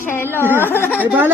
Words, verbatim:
Hello.